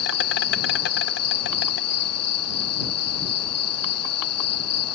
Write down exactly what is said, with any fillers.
(no speech)